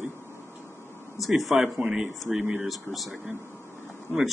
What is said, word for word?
It's going to be five point eight three meters per second. I'm going to